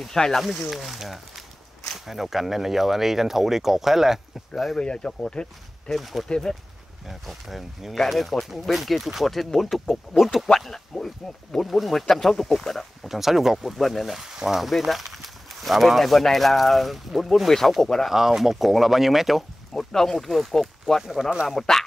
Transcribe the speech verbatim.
sai lắm đấy chứ. Yeah. Cái đầu cành này là giờ anh đi tranh thủ đi cột hết lên. Đấy bây giờ cho cột hết, thêm cột thêm hết. Yeah, cột thêm. Những cái đấy cột bên kia trụ cột hết bốn chục cục, bốn chục quận, mỗi bốn bốn một trăm sáu mươi cục đó. Một trăm sáu mươi cục một vườn này này. Wow. Ở bên đó. Đó bên mà... này vườn này là bốn bốn mười sáu cục rồi đó. À, một cuộn là bao nhiêu mét chú? Một đâu một cột quận của nó là một tạ.